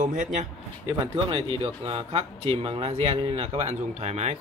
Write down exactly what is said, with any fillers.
ôm hết nhá. Cái phần thước này thì được khắc chìm bằng laser cho nên là các bạn dùng thoải mái.